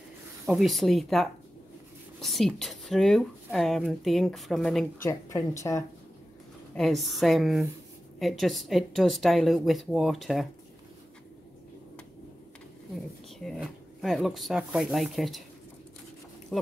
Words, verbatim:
Obviously that seeped through. Um, the ink from an inkjet printer is um, it just it does dilute with water. Okay, it looks I quite like it.